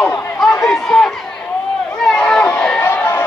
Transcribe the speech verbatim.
On these sets!